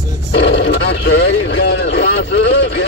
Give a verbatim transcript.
Not sure, he's going as fast as it is.